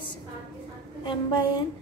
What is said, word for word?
m by n